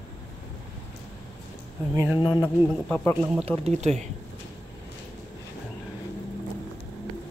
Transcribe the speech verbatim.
May nagpapark ng motor dito eh.